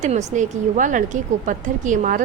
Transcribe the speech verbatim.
मुस्ने एक युवा लड़के को पत्थर की इमारत